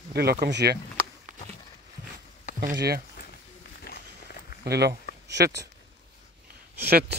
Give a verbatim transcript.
Lilo, kom eens hier. Kom eens hier. Lilo, sit. Sit.